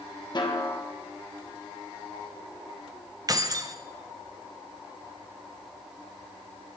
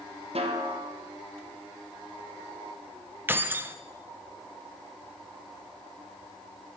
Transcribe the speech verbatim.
(no speech)